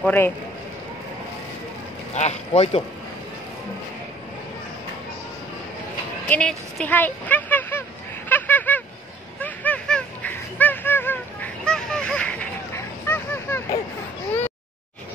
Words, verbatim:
これ。あ、ホワイト。Can you say hi?